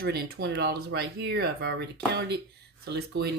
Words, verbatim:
one hundred twenty dollars right here. I've already counted it. So let's go ahead and